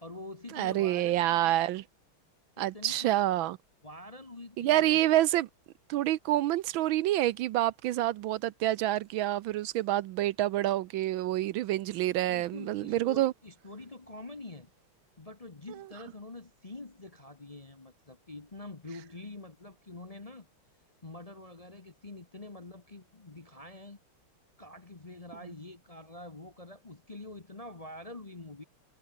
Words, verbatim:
और वो उसी के लिए अरे वायरल भी हुई थी। यार। इतनी अच्छा। वायरल हुई थी यार वो। ये वैसे थोड़ी कॉमन स्टोरी नहीं है कि बाप के साथ बहुत अत्याचार किया, फिर उसके बाद बेटा बड़ा होके वही रिवेंज ले रहा है, बिल्कुल मतलब मेरे को तो। स्टोरी स्टोरी तो कॉमन ही है, बट वो जिस तरह से उन्होंने सीन्स दिखा दिए हैं, मतलब कि इतना ब्रूटली, मतलब कि उन्होंने ना मर्डर वगैरह के सीन इतने मतलब कि दिखाए हैं, काट के फेंक रहा है, ये कर रहा है, वो कर रहा है, उसके लिए वो इतना वायरल हुई मूवी।